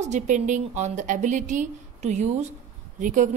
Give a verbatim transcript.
depending on the ability to use, recognize